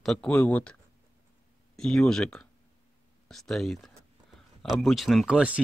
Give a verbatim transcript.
такой вот ежик стоит. Обычным классическим.